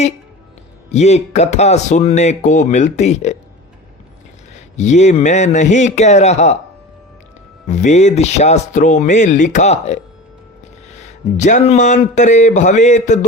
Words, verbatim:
ये कथा सुनने को मिलती है। ये मैं नहीं कह रहा, वेद शास्त्रों में लिखा है। जन्मांतरे भवेत